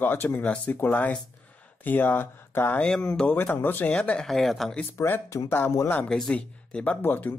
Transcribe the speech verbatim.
gọi cho mình là SQLite. Thì uh, cái đối với thằng Node.js đấy hay là thằng Express chúng ta muốn làm cái gì thì bắt buộc chúng